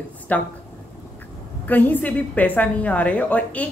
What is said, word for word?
stuck, कहीं से भी पैसा नहीं आ रहे और एक